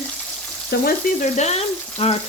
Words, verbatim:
So once these are done, our